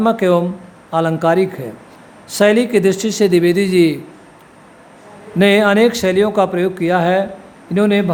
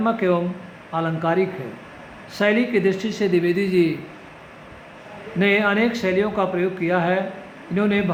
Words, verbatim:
एवं आलंकारिक है। शैली की दृष्टि से द्विवेदी जी ने अनेक शैलियों का प्रयोग किया है। इन्होंने